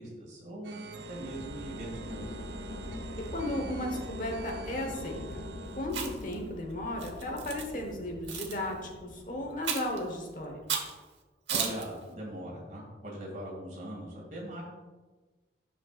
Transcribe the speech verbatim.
Isso são até mesmo em eventos meus. E quando uma descoberta é aceita, quanto tempo demora para ela aparecer nos livros didáticos ou nas aulas de história? Olha, demora, tá? Pode levar alguns anos, até mais